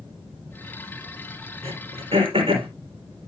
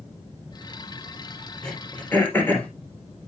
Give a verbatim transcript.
(no speech)